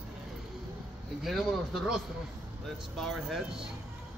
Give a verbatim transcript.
Inclinemos nuestros rostros. Let's bow our heads.